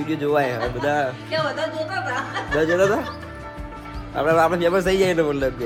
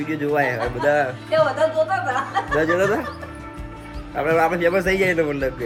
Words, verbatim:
કે જોવાય હવે બધા બધા જોતા હતા આપણે આપણે ફેમસ થઈ જાય એટલે મતલબ